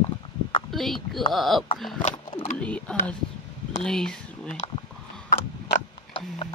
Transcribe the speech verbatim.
Wake up. Please, please wake up.